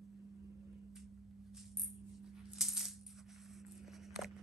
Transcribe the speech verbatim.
(no speech)